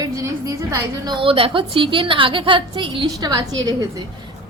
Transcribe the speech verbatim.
জিনিস দিয়েছে তাই জন্য ও দেখো চিকেন আগে খাচ্ছে, ইলিশটা বাঁচিয়ে রেখেছে।